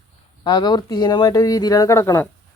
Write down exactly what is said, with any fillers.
ആകെ വൃത്തിഹീനമായിട്ട് രീതിയിലാണ് കിടക്കണത്.